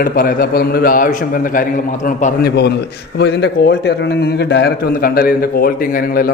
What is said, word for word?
പറയുന്നത്. അപ്പോൾ നമ്മൾ ആവശ്യം വരുന്ന കാര്യങ്ങൾ മാത്രമാണ് പറഞ്ഞു പോകുന്നത്. അപ്പോൾ ഇതിൻ്റെ ക്വാളിറ്റി അറിയണമെങ്കിൽ നിങ്ങൾക്ക് ഡയറക്റ്റ് വന്ന് കണ്ടാലേ ഇതിൻ്റെ ക്വാളിറ്റിയും കാര്യങ്ങളെല്ലാം